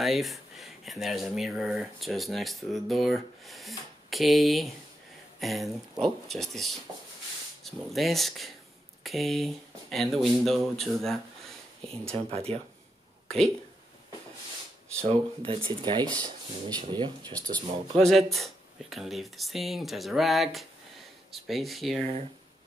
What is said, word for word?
Life, and there's a mirror just next to the door. Okay, and well, just this small desk. Okay, and the window to the intern patio. Okay, so that's it, guys. Let me show you. Just a small closet. You can leave this thing. There's a rack, space here.